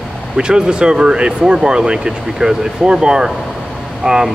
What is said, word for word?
We chose this over a four bar linkage because a four bar um,